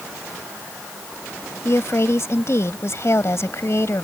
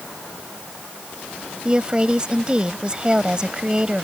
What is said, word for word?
Euphrates indeed was hailed as a creator